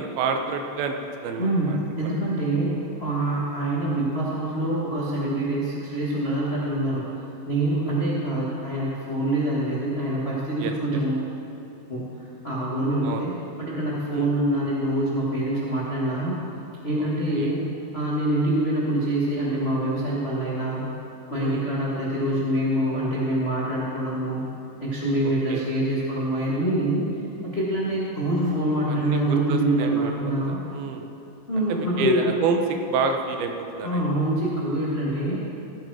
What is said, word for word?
పాడుతున్నట్టుగా అనిపించిందనమాట హ్మ్. పాటలు పాడుతూ. ఎందుకంటే ఆహ్, ఆయన 'బిగ్ బాస్' హౌస్‌లో ఒక సెవెంటీ డేస్, సిక్స్టీ డేస్ ఉన్నాడన్నట్టు విన్నాను. నేను అంటే ఆహ్, ఆయనకి ఫోన్ లేదు, అది లేదు. ఆయన పరిస్థితి కూడా యెస్. కొంచెం యెస్. ఆహ్, ఘోరమే. అవును. బట్ ఇక్కడ నాకు హ్మ్. ఫోనున్నా, నేను రోజు మా పేరెంట్స్‌తో మాట్లాడినా ఏంటంటే ఓకే. ఆహ్, నేను ఇంటికి పోయినప్పుడు చేసే అంటే మా వ్యవసాయం పనులైనా, మా హ్మ్. ఇంటికాడ ప్రతిరోజు మేము అంటే మేము మాట్లాడుకోవడము, నెక్స్ట్ మేము ఇట్లా ఓకే. షేర్ చేసుకోవడము అయన్నీ నాకెట్లంటే రోజు ఫోను అవన్నీ మాట్లాడినా, రోజు వీడియో గుర్తొస్తున్నాయన్నమాట కాల్ ఉన్నా మొత్తం. హ్మ్. అంటే హ్మ్. అంటే మీకేద హోమ్ సిక్ బాగా ఫీల్ ఆ! అయిపోతున్నారైతే. హోమ్ సిక్ ఎట్లంటే